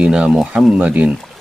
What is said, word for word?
Muhammadin